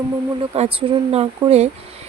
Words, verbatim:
বৈষম্যমূলক আচরণ না করে